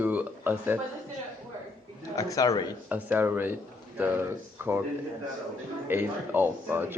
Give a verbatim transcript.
to accept, accelerate, accelerate the court aid of uh,